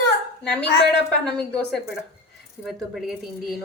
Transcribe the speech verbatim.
ನಮಗೆ ಬೇಡಪ್ಪ, ನಮಗೆ ದೋಸೆ ಬೇಡ. ಇವತ್ತು ಬೆಳಿಗ್ಗೆ ತಿಂಡಿ ಏನು